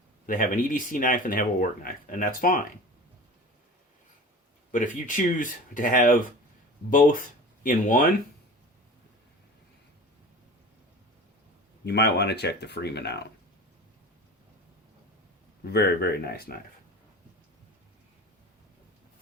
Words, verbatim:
They have an E D C knife and they have a work knife, and that's fine. But if you choose to have both in one, you might want to check the Freeman out. Very, very nice knife.